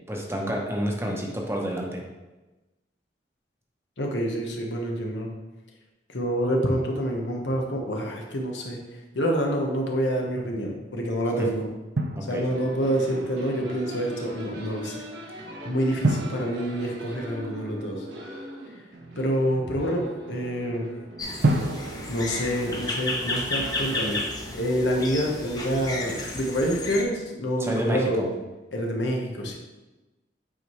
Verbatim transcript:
pues está un, ca- un escaloncito por delante. Ok, sí, sí, bueno, entiendo. Yo de pronto también comparto, ah, es que no sé, yo la verdad no, no te voy a dar mi opinión, porque no la tengo. O Ok, sea, no, no puedo decirte, no, yo pienso esto, no, no lo sé. Es muy difícil para mí escoger alguno de los dos. Pero, pero bueno, eh, no sé, no sé, ¿cómo estás? Cuéntame. Eh, la liga, la liga, ¿de qué país es que eres? No, soy no de México. recuerdo. Eres de México, sí.